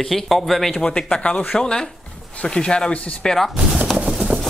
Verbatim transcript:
Aqui, obviamente eu vou ter que tacar no chão, né? Isso aqui já era o se esperar.